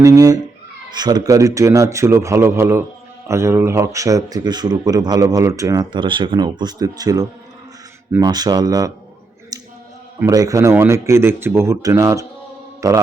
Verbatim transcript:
ট্রেনিংয়ে সরকারি ট্রেনার ছিল ভালো ভালো, আজহারুল হক সাহেব থেকে শুরু করে ভালো ভালো ট্রেনার তারা সেখানে উপস্থিত ছিল। মাশাআল্লাহ, আমরা এখানে অনেককেই দেখছি বহু ট্রেনার